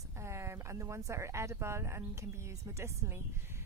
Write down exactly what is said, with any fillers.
um, and the ones that are edible and can be used medicinally.